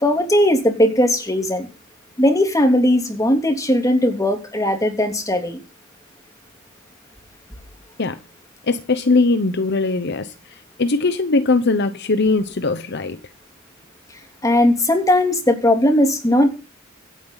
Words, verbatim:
Poverty is the biggest reason. Many families want their children to work rather than study. Yeah, especially in rural areas. Education becomes a luxury instead of right. And sometimes the problem is not